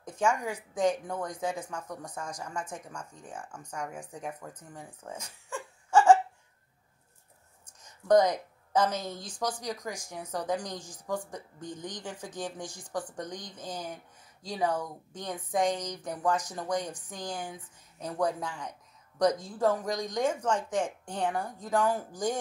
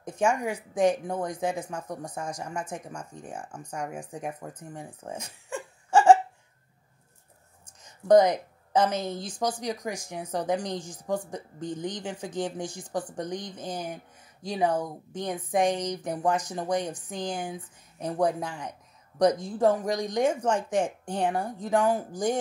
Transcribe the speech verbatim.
If y'all hear that noise, that is my foot massager. I'm not taking my feet out. I'm sorry. I still got fourteen minutes left. But, I mean, you're supposed to be a Christian, so that means you're supposed to believe in forgiveness. You're supposed to believe in, you know, being saved and washing away of sins and whatnot. But you don't really live like that, Hannah. You don't live